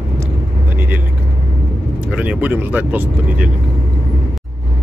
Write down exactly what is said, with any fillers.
понедельника. Вернее, будем ждать просто понедельника.